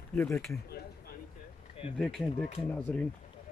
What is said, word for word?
ये देखें देखें देखें नाज़रीन,